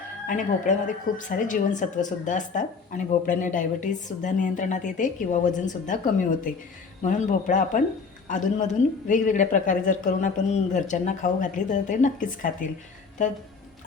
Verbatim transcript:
आणि भोपळ्यामध्ये खूप सारे जीवनसत्वसुद्धा असतात आणि भोपळ्याने डायबिटीजसुद्धा नियंत्रणात येते किंवा वजनसुद्धा कमी होते. म्हणून भोपळा आपण अधूनमधून वेगवेगळ्या प्रकारे जर करून आपण घरच्यांना खाऊ घातली तर ते नक्कीच खातील. तर